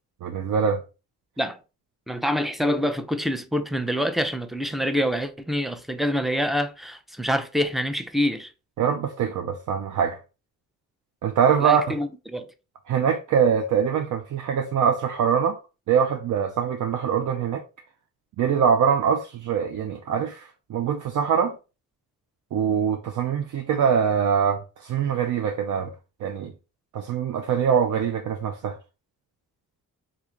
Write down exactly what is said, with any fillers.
بالنسبة لك. لا، ما انت عامل حسابك بقى في الكوتشي السبورت من دلوقتي عشان ما تقوليش انا رجلي وجعتني اصل الجزمه ضيقه، بس مش عارف ايه، احنا هنمشي كتير. يا رب افتكره بس أهم حاجة. أنت عارف لا، بقى اكتبه من دلوقتي. هناك آه، تقريبا كان في حاجة اسمها قصر حرانة، ليا واحد آه، صاحبي كان راح الأردن هناك. بيقول لي ده عبارة عن قصر آه، يعني عارف موجود في صحراء، والتصاميم فيه كده آه، تصاميم غريبة كده يعني، تصاميم أثرية وغريبة كده في نفسها.